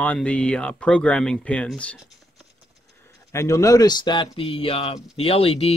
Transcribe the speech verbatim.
on the uh, programming pins. And you'll notice that the, uh, the L E D